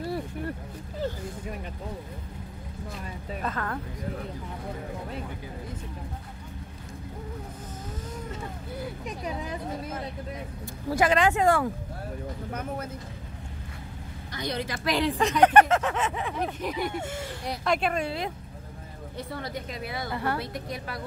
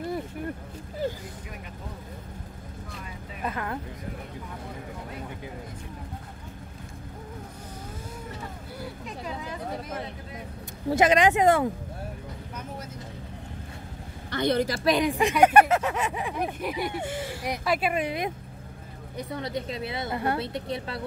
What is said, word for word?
se venga todo, ¿eh? No, este. Ajá. Muchas gracias, don. Vamos, buen día. Ay, ahorita espérense. Hay que, hay que, eh, hay que revivir. Esos son los días que le había dado, los veinte que él pagó.